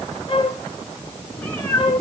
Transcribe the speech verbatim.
(no speech)